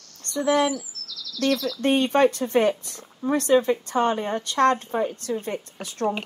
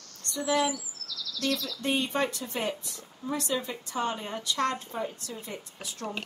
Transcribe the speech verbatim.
So then the the vote to evict, Marissa evictalia, Chad voted to evict a strong